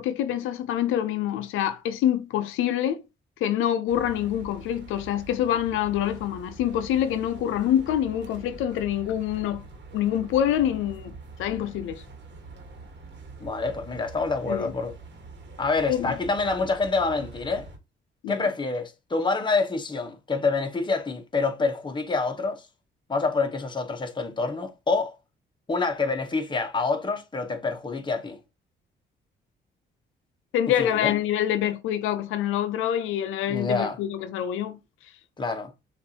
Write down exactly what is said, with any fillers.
que es que pienso exactamente lo mismo. O sea, es imposible que no ocurra ningún conflicto. O sea, es que eso va en la naturaleza humana. Es imposible que no ocurra nunca ningún conflicto entre ningún, no, ningún pueblo, ni... O sea, es imposible eso. Vale, pues mira, estamos de acuerdo. Sí. Por... A ver, esta. Aquí también mucha gente va a mentir, ¿eh? ¿Qué prefieres? ¿Tomar una decisión que te beneficie a ti, pero perjudique a otros? Vamos a poner que esos otros es tu entorno. O una que beneficia a otros, pero te perjudique a ti. Tendría sí, que ver ¿eh? el nivel de perjudicado que sale en el otro y el nivel ya. de perjudicado que salgo yo. Claro.